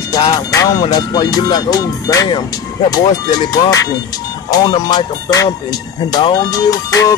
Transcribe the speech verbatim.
God gone, that's why you be like, ooh, damn, that boy steady bumping. On the mic, I'm thumping, and I don't give a fuck.